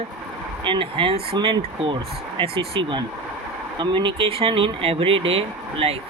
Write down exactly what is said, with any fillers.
Enhancement Course S E C one, Communication in Everyday Life.